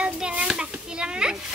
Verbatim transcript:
একদিন আমি বাঁচছিলাম না